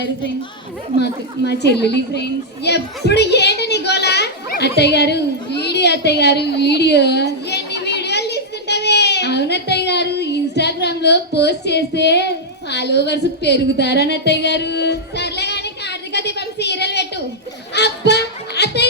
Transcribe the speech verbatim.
మా చెల్లెలి ఫ్రెండ్స్ ఎప్పుడు ఏంటి నీ గోలా? అత్తయ్య గారు వీడియో అత్తయ్య గారు వీడియో ఎన్ని వీడియోలు తీసుకుంటావే? అవును అత్తయ్య గారు, ఇన్స్టాగ్రామ్ లో పోస్ట్ చేస్తే ఫాలోవర్స్ పెరుగుతారని అత్తయ్య గారు. సర్లే కానీ కార్తీక దీపం సీరియల్ పెట్టు. అబ్బా అత్తయ్య